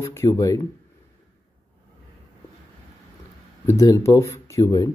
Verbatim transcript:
cuboid with the help of cuboid